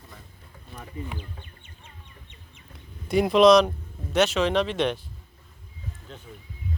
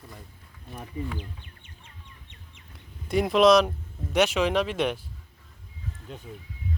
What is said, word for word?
আমার তিনজন তিন ফুলান দেশ হয় না বিদেশ দেশ হয়